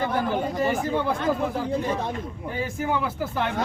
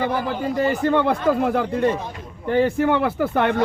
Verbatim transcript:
AC में बसतोच मजार तिथे ते एसी में बसतोच साहेब.